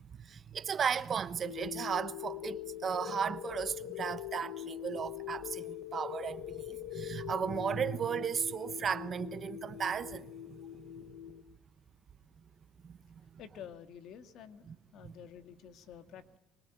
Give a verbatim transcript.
It's a wild concept. It's hard for it's uh, hard for us to grasp that level of absolute power and belief. Our modern world is so fragmented in comparison. It uh, really is, and uh, the religious uh, practice.